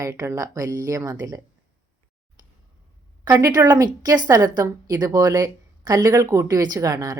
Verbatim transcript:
ആയിട്ടുള്ള വലിയ മതിൽ. കണ്ടിട്ടുള്ള മിക്ക സ്ഥലത്തും ഇതുപോലെ കല്ലുകൾ കൂട്ടിവെച്ച് കാണാറുണ്ട്.